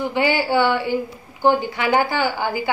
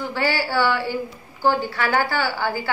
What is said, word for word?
सुबह इनको दिखाना था अधिकारी